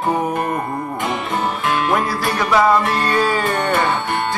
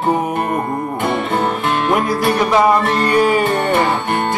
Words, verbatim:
When you think about me, yeah.